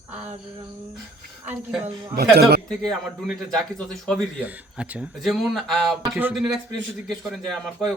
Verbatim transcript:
আর আর কি বলবো বাচ্চা থেকে আমার ডোনেটে যা কিছু আছে সবই রিয়েল। আচ্ছা যেমন আঠারো দিনের এক্সপেরিয়েন্স জিজ্ঞেস করেন যে আমার কয়